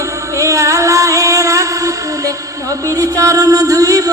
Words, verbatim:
পেয়ালায় রাখি তুলে নবীর চরণ ধুইব।